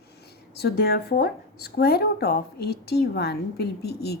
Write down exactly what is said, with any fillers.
So therefore, square root of eighty-one will be